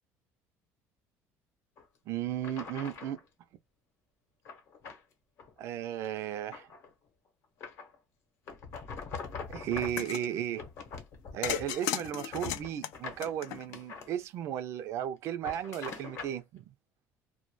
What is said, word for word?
Mm, mm, mm. Eh, ايه ايه ايه آه الاسم اللي مشهور بيه مكون من اسم ولا او كلمة يعني ولا كلمتين؟